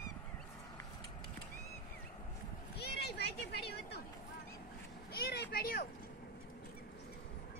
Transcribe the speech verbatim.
Ira, vai te pediu tu. Ira, pediu.